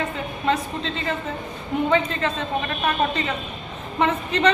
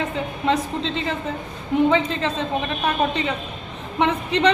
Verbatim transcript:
আছে, আমার স্কুটি ঠিক আছে, মোবাইল ঠিক আছে, পকেটের টাকা ঠিক আছে, মানে কিভাবে